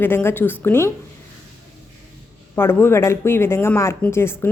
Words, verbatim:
ఈ విధంగా చూసుకుని పొడవు వెడల్పు ఈ విధంగా మార్కింగ్ చేసుకుని